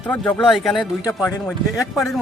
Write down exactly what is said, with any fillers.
জগড়া এখানে দুইটা পার্টির মধ্যে, এক পার্টির